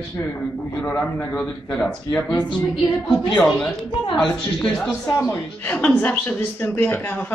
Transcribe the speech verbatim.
jurorami nagrody literackiej. Ja byłem kupiony, ale przecież to jest to samo. On zawsze występuje jak